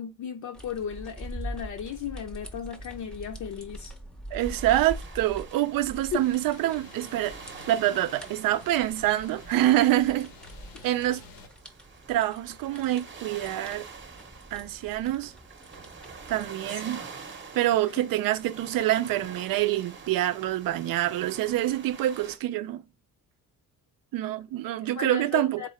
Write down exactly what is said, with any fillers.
mi vaporú en la, en la nariz y me meto a esa cañería feliz. Exacto. O oh, pues, pues también estaba preguntando, espera, bla, bla, bla, bla. Estaba pensando en los trabajos como de cuidar ancianos también, pero que tengas que tú ser la enfermera y limpiarlos, bañarlos y hacer ese tipo de cosas que yo no, no, no, yo bueno, creo que tampoco.